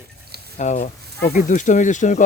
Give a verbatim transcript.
ও কি দুষ্টমি দুষ্টমি